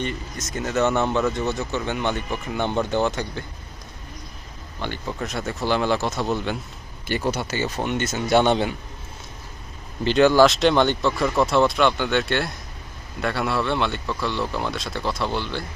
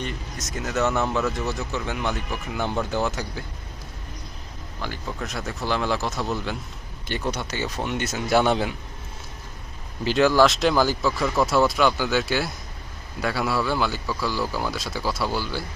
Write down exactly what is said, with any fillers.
স্ক্রিনে দেওয়া নাম্বারে যোগাযোগ করবেন, মালিক পক্ষের নাম্বার দেওয়া থাকবে। মালিক পক্ষের সাথে খোলামেলা কথা বলবেন, কে কোথা থেকে ফোন দিয়েছেন জানাবেন। ভিডিওর লাস্টে মালিক পক্ষের কথাবার্তা আপনাদেরকে দেখানো হবে, মালিক পক্ষের লোক আমাদের সাথে কথা বলবে।